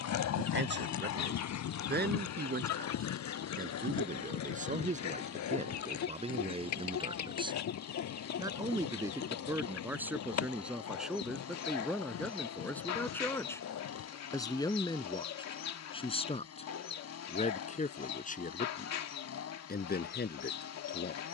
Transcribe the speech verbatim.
answered nothing. Then he went out, and through the window they saw his wife again go bobbing away in the darkness. Not only do they take the burden of our surplus earnings off our shoulders, but they run our government for us without charge. As the young men watched, she stopped, read carefully what she had written, and then handed it to Leonard.